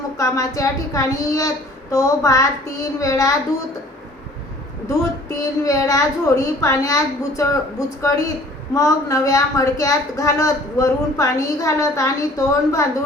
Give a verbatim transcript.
मुक्कामाच्या ठिकाणी येत तो भात तीन वेळा धूत दूध तीन वेळा झोडी पाण्यात बुच बुचकळीत, मग नव्या मडक्यात घालत वरून पाणी घालत आणि तोंड बांधून